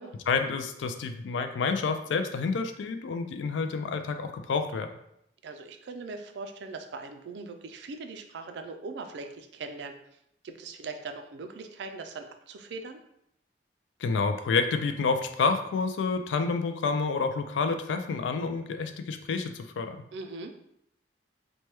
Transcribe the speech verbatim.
Entscheidend ist, dass die Geme Gemeinschaft selbst dahinter steht und die Inhalte im Alltag auch gebraucht werden. Also ich könnte mir vorstellen, dass bei einem Boom wirklich viele die Sprache dann nur oberflächlich kennenlernen. Gibt es vielleicht da noch Möglichkeiten, das dann abzufedern? Genau, Projekte bieten oft Sprachkurse, Tandemprogramme oder auch lokale Treffen an, um ge echte Gespräche zu fördern. Mhm.